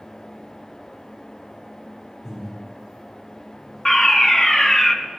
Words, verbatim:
(no speech)